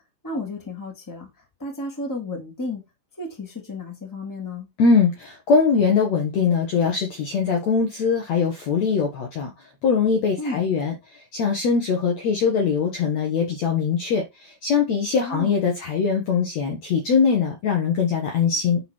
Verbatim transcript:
那我就挺好奇了，大家说的稳定，具体是指哪些方面呢？嗯，公务员的稳定呢，主要是体现在工资还有福利有保障，不容易被裁嗯，员。像升职和退休的流程呢，也比较明确。相比一些行业哦，的裁员风险，体制内呢，让人更加的安心。